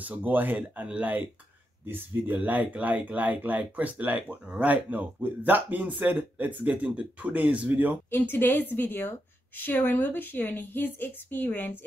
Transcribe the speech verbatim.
So go ahead and like this video. Like, like, like, like, press the like button right now. With that being said, let's get into today's video. In today's video, Sharon will be sharing his experience